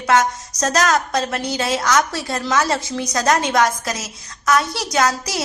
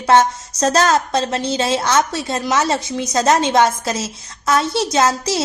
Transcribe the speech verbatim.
सदा आप पर बनी रहे। आपके घर माँ लक्ष्मी सदा निवास करें। आइए जानते हैं